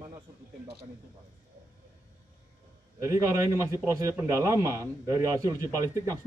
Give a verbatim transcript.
Mana sudut tembakan itu, Pak? Jadi karena ini masih proses pendalaman dari hasil uji balistik yang